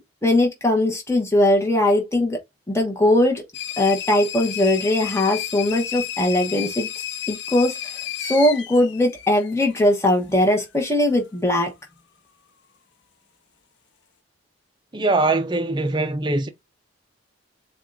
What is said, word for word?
When it comes to jewelry, I think the gold uh, type of jewelry has so much of elegance. It, it goes so good with every dress out there, especially with black. Yeah, I think different places